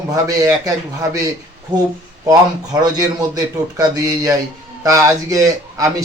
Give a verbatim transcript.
ভাবে এক একভাবে খুব কম খরচের মধ্যে টোটকা দিয়ে যাই। তা আজকে আমি